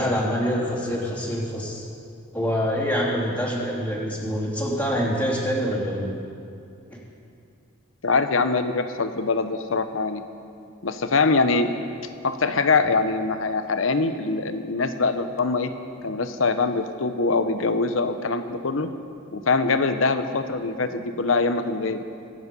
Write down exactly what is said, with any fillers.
العملية الفصيل فصيل فص هو ايه يا عم؟ ما ينفعش اسمه الاقتصاد بتاعنا هينتعش تاني ولا ايه؟ مش عارف يا عم ايه اللي بيحصل في البلد ده الصراحة يعني. بس فاهم يعني أكتر حاجة يعني مح- يعني حرقاني ال- ال- الناس بقى اللي هم إيه كانوا لسه فاهم بيخطبوا أو بيتجوزوا أو الكلام ده كله، وفاهم جاب الدهب الفترة اللي فاتت دي كلها أيام ما كان غالي.